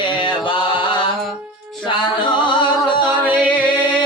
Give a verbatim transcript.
Eva, Shannon.